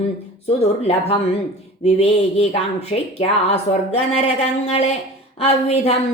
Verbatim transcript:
സുദുർലഭം. വിവേകികാംക്ഷിക്കാ സ്വർഗനരകങ്ങളെ അവിധം